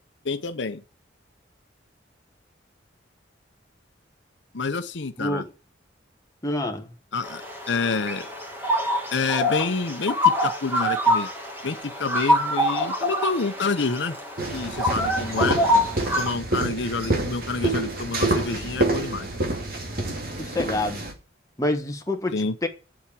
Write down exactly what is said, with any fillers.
Tem também. Mas assim, cara... Oh. Ah. É, é bem, bem típica a culinária aqui mesmo. Bem típica mesmo. E também tem um caranguejo, né? E você sabe como é. Tomar um caranguejo ali, comer um caranguejo ali, tomando uma cervejinha é bom demais. Sossegado. Mas desculpa te, te,